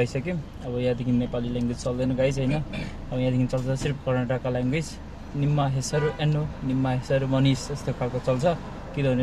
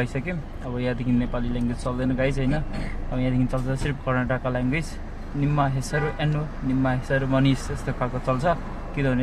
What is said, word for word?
आइसक्यौँ। अब यहाँदेखि नेपाली ल्याङ्ग्वेज चल्दैन गाइज होइन। अब यहाँदेखि चल्छ सिर्फ कर्नाटक ल्याङ्ग्वेज, निम्मा हेसरु एन्नो निम्मा हेसरु मनिस यस्तो खालको चल्छ किनभने